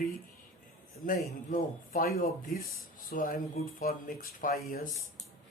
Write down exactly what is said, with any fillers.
Nine, no, five of these, so I'm good for next five years.